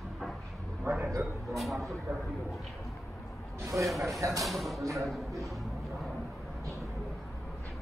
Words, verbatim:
Foi a